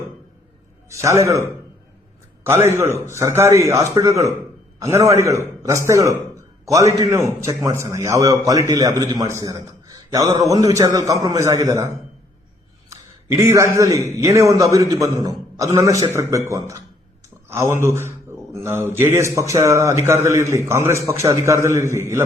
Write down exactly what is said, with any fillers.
ಶಾಲೆಗಳು, ಕಾಲೇಜುಗಳು, ಸರ್ಕಾರಿ ಹಾಸ್ಪಿಟಲ್ಗಳು, ಅಂಗನವಾಡಿಗಳು, ರಸ್ತೆಗಳು ಕ್ವಾಲಿಟಿನೂ ಚೆಕ್ ಮಾಡಿಸೋಣ. ಯಾವ್ಯಾವ ಕ್ವಾಲಿಟಿಯಲ್ಲಿ ಅಭಿವೃದ್ಧಿ ಮಾಡಿಸಿದ್ದಾರೆ ಅಂತ. ಯಾವ್ದಾದ್ರು ಒಂದು ವಿಚಾರದಲ್ಲಿ ಕಾಂಪ್ರಮೈಸ್ ಆಗಿದಾರಾ? ಇಡೀ ರಾಜ್ಯದಲ್ಲಿ ಏನೇ ಒಂದು ಅಭಿವೃದ್ಧಿ ಬಂದ್ರು ಅದು ನನ್ನ ಕ್ಷೇತ್ರಕ್ಕೆ ಬೇಕು ಅಂತ ಆ ಒಂದು ಜೆಡಿಎಸ್ ಪಕ್ಷ ಅಧಿಕಾರದಲ್ಲಿ ಇರಲಿ, ಕಾಂಗ್ರೆಸ್ ಪಕ್ಷ ಅಧಿಕಾರದಲ್ಲಿ ಇರಲಿ, ಇಲ್ಲ